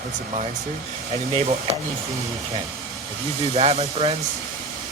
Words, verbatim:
mindset and enable anything you can. If you do that, my friends,